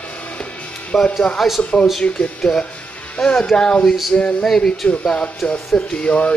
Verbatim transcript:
But uh, I suppose you could uh, uh, dial these in maybe to about uh, fifty yards.